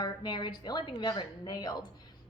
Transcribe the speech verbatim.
our marriage, the only thing we've ever nailed